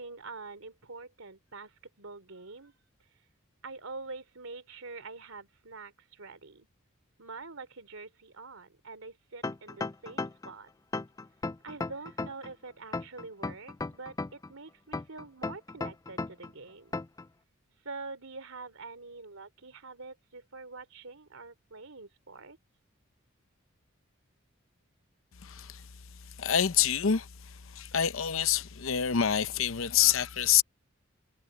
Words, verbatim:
an important basketball game, I always make sure I have snacks ready, my lucky jersey on, and I sit in the same spot. I don't know if it actually works, but it makes me feel more connected to the game. So, do you have any lucky habits before watching or playing sports? I do. I always wear my favorite soccer